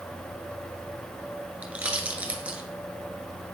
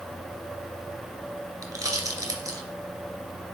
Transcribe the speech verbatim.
(no speech)